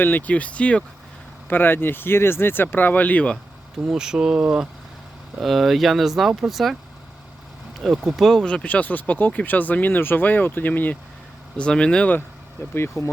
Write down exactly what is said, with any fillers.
Пильників стійок передніх є різниця права-ліва, тому що е, я не знав про це. Купив вже під час розпаковки, під час заміни вже виявив, тоді мені замінили, я поїхав.